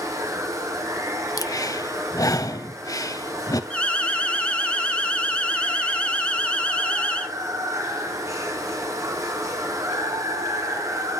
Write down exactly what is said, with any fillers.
(no speech)